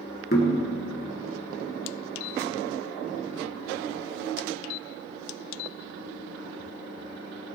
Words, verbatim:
(no speech)